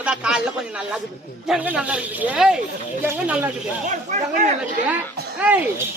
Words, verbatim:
காலைல கொஞ்சம் நல்லா இருக்குது. எங்க நல்லா இருக்குது? எங்க நல்லா இருக்குது? எங்க நல்லா இருக்குது?